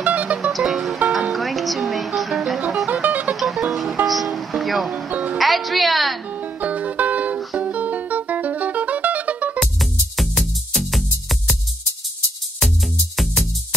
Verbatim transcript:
I'm going to make him an offer he can't refuse. Yo, Adrian!